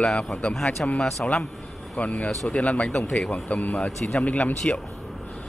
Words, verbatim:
là khoảng tầm hai trăm sáu mươi lăm, còn số tiền lăn bánh tổng thể khoảng tầm chín trăm linh lăm triệu.